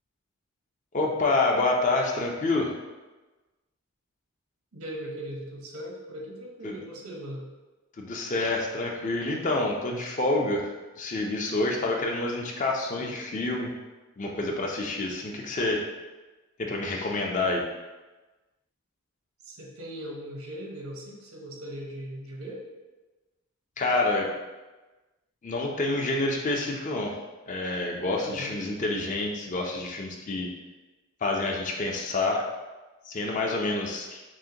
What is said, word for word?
Opa, boa tarde, tranquilo? E aí, meu querido, tudo certo? Por aqui tranquilo, e Tu- você, mano? Tudo certo, tranquilo. Então, tô de folga do serviço hoje, tava querendo umas indicações de filme, alguma coisa pra assistir assim. O que que você tem pra me recomendar aí? Você tem algum gênero assim que você gostaria de, de ver? Cara, não tem um gênero específico não. É, gosto de Uhum, filmes inteligentes, gosto de filmes que fazem a gente pensar, sendo mais ou menos.